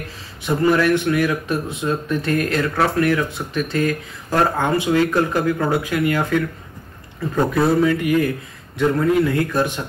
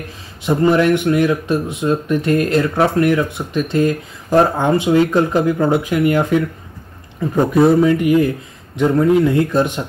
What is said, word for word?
सबमराइन्स नहीं रख सकते थे, एयरक्राफ्ट नहीं रख सकते थे, और आर्म्स व्हीकल का भी प्रोडक्शन या फिर प्रोक्योरमेंट ये जर्मनी नहीं कर सकती।